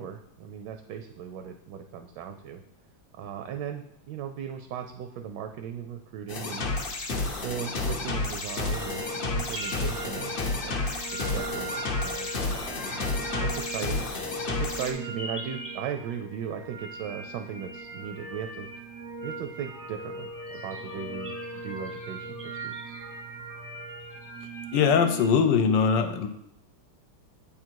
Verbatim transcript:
I mean, that's basically what it what it comes down to. Uh, and then, you know, being responsible for the marketing and recruiting and, and curriculum design and implementation. It's exciting. It's exciting to me, and I do. I agree with you. I think it's uh, something that's needed. We have to we have to think differently about the way we do education for students. Yeah, absolutely. You know, and I,